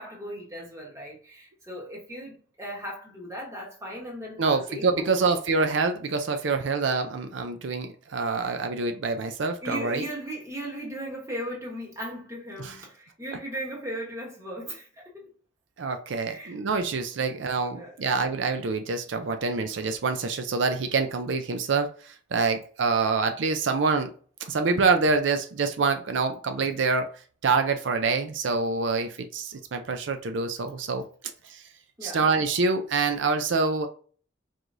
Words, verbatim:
have to go eat as well, right? So if you uh, have to do that, that's fine, and then uh, No, because save because of your health, because of your health, I'm I'm, I'm doing. Uh, I, I will do it by myself. Don't you, worry. you'll be you'll be doing a favor to me and to him. You'll be doing a favor to us both. Okay, no issues. Like you know, yeah, I will I will do it just uh, for ten minutes, or just one session, so that he can complete himself. Like uh, at least someone, some people are there just just want you know complete their target for a day. So uh, if it's it's my pleasure to do so, so it's Yeah. not an issue. And also